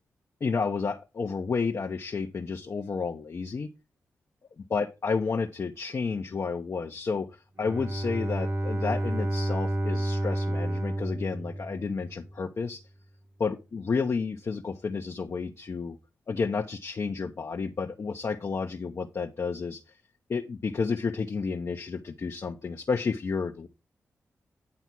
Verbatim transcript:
You know, I was uh, overweight, out of shape, and just overall lazy, but I wanted to change who I was. So I would say that that in itself is stress management because again, like I did mention purpose, but really physical fitness is a way to again not to change your body, but what psychologically what that does is it because if you're taking the initiative to do something, especially if you're